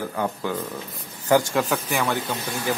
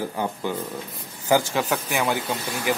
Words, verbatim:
आप सर्च कर सकते हैं हमारी कंपनी के